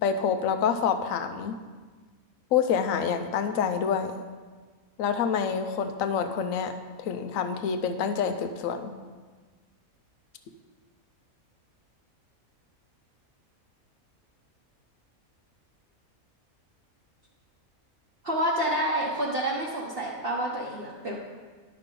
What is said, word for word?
ไปพบแล้วก็สอบถามผู้เสียหายอย่างตั้งใจด้วยแล้วทำไมคนตำรวจคนเนี้ยถึงทำทีเป็นตั้งใจสืบสวนเพราะว่าจะได้คนจะได้ไม่สงสัยป่ะว่าตัวเองอะเป็น